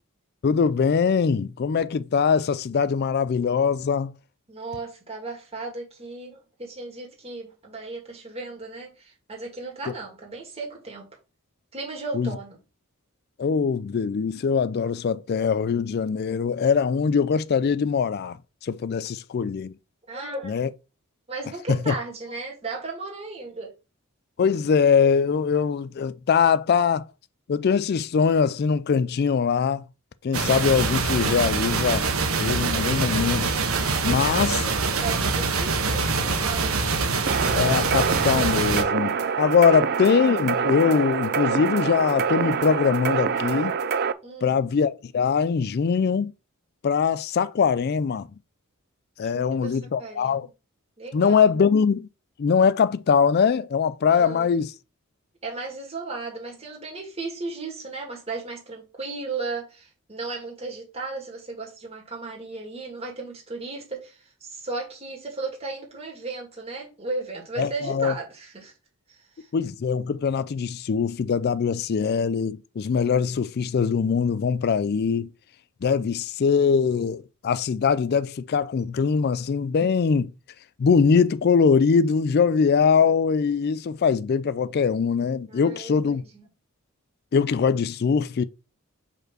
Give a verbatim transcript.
Tudo bem? Como é que tá essa cidade maravilhosa? Nossa, tá abafado aqui. Você tinha dito que a Bahia tá chovendo, né? Mas aqui não tá, não. Tá bem seco o tempo. Clima de Pois- outono. Oh, delícia! Eu adoro sua terra, o Rio de Janeiro. Era onde eu gostaria de morar, se eu pudesse escolher, Ah, né? mas nunca é tarde, né? Dá pra morar ainda. Pois é, eu, eu, eu- tá, tá, eu tenho esse sonho assim num cantinho lá. Quem sabe a gente realiza ele em algum momento. Mas É, é difícil assim, São Paulo. é a capital mesmo. Agora tem, eu inclusive já estou me programando aqui para Hum, viajar em junho para Saquarema. É fui um pra Saquarema. litoral. Não é Legal. bem, não é capital, né? É uma praia Não. mais. É mais isolado, mas tem os benefícios disso, né? Uma cidade mais tranquila, não é muito agitada, se você gosta de uma calmaria aí, não vai ter muito turista. Só que você falou que tá indo para um evento, né? O evento vai ser é, agitado. Pois é, um campeonato de surf da W S L, os melhores surfistas do mundo vão para aí. Deve ser, a cidade deve ficar com um clima assim bem bonito, colorido, jovial, e isso faz bem para qualquer um, né? Eu Ah, que eu sou do, imagino. eu que gosto de surf,